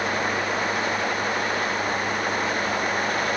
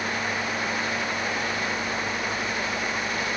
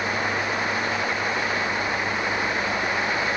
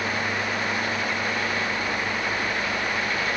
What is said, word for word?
(no speech)